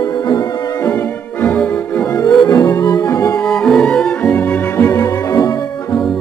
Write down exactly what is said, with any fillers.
(no speech)